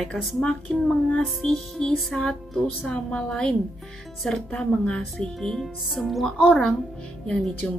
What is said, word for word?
Mereka semakin mengasihi satu sama lain serta mengasihi semua orang yang dijumpai.